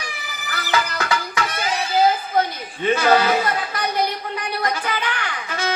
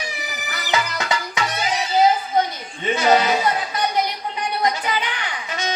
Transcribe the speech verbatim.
రకాలు తెలియకుండానే వచ్చాడా?